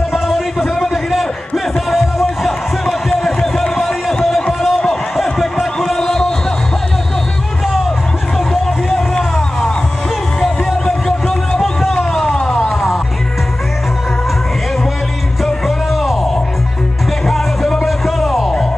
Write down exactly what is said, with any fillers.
Para bonito, se le mete a girar, le sale la vuelta, se mantiene especial María, sobre el palomo, espectacular la vuelta, hay ocho segundos, le soltó la tierra, nunca pierde el control de la punta. Es Wellington Colado, dejado, se va por el toro,